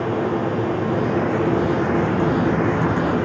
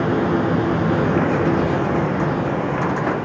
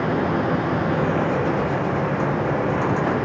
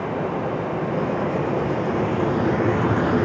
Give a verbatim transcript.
(no speech)